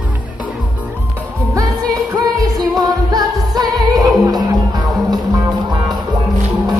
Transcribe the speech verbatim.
It might seem crazy what I'm about to say.